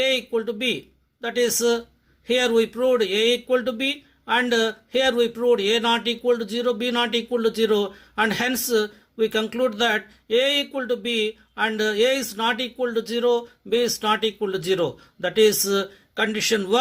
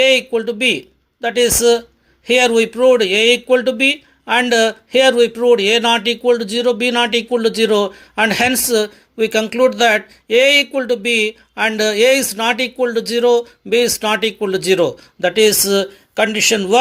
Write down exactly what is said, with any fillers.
A equal to B. That is, uh, here we proved A equal to B, and uh, here we proved A not equal to zero, B not equal to zero, and hence uh, we conclude that A equal to B and uh, A is not equal to zero, B is not equal to zero. That is uh, condition one.